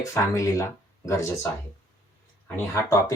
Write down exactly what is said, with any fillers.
फॅमिलीला गरजेचा आहे. आणि हा टॉपिक